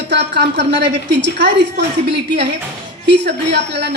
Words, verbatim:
क्षेत्रात काम करणाऱ्या व्यक्तींची काय रिस्पॉन्सिबिलिटी आहे ही सगळी आपल्याला